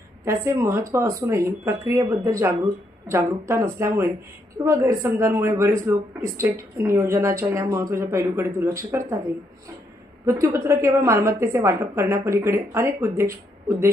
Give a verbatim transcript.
त्याचे महत्त्व असूनही प्रक्रियेबद्दल जागरूक जागरूकता नसल्यामुळे किंवा गैरसमजांमुळे बरेच लोक इस्टेट नियोजनाच्या या महत्त्वाच्या पैलूकडे दुर्लक्ष करतात. मृत्यूपत्र केवळ मालमत्तेचे वाटप करण्यापलीकडे अनेक उद्देश उद्देश